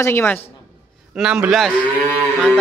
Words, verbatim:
Mas, Mas? enam belas. Mantap.